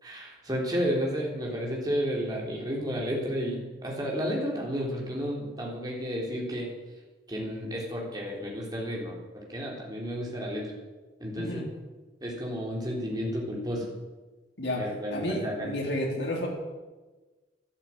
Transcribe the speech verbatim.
Son chéveres, no sé, me parece chévere la el ritmo, la letra y hasta la letra también, porque uno tampoco hay que decir que que n es porque me gusta el ritmo, porque no, también me gusta la letra. Entonces, Ujú. es como un sentimiento culposo, Ya, pero a pero, pues, mí, mi bacano. reggaetonero